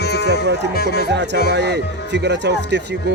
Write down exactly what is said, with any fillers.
Figura ati mukomeza natabaye figura cya ufite figo